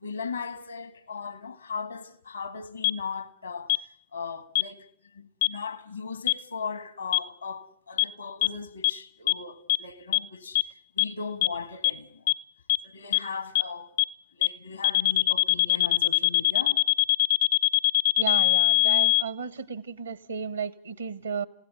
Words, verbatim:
villainize it, or you know how does how does we not uh, uh, like n- not use it for uh, uh, the purposes which uh, like you know which we don't want it anymore. So do you have uh, like do you have any opinion on social media? Yeah, yeah. That, I'm also thinking the same. Like it is the